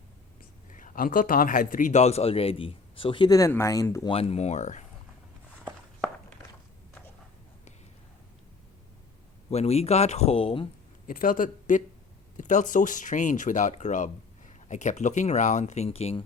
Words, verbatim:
Uncle Tom had three dogs already, so he didn't mind one more. When we got home, it felt a bit, it felt so strange without Grub. I kept looking around thinking,